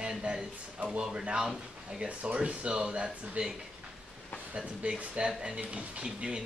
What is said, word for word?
and that it's a well-renowned, I guess, source. So that's a big, that's a big step. And if you keep doing